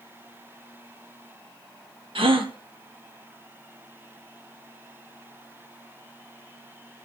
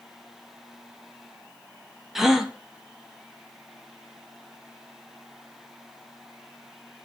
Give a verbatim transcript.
(no speech)